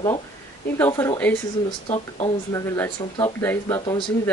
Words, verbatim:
bom? Então foram esses os meus top onze, na verdade são top dez batons de inverno.